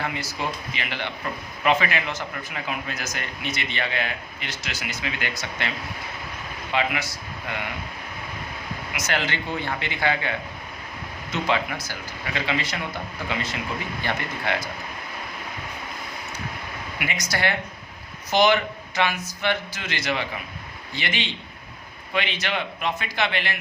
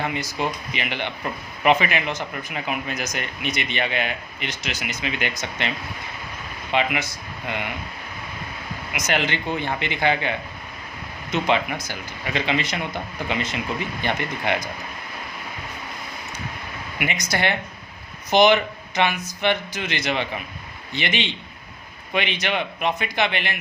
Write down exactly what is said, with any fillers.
हम इसको P and L profit and loss of professional account में जैसे नीचे दिया गया है इलस्ट्रेशन, इसमें भी देख सकते हैं पार्टनर्स सैलरी को यहाँ पे दिखाया गया है, टू पार्टनर सैलरी। अगर कमीशन होता तो कमीशन को भी यहाँ पे दिखाया जाता। नेक्स्ट है for transfer to reserve account, यदि कोई रिजर्व प्रॉफिट का बैलेंस